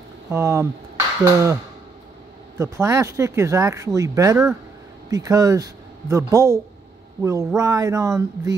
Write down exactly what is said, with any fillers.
Um, the, the plastic is actually better because the bolt will ride on the